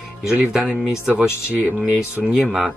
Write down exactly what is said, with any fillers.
Jeżeli w danej miejscowości, miejscu nie ma